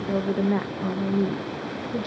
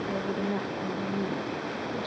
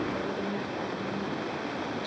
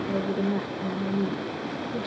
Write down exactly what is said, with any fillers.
lagi dengar um,